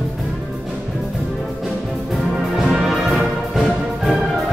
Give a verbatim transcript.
(no speech)